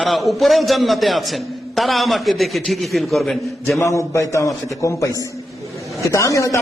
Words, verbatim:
যারা উপরেও জান্নাতে আছেন তারা আমাকে দেখে ঠিকই ফিল করবেন যে মাহমুদ ভাই তো আমার সাথে কম পাইছে, কিন্তু আমি হয়তো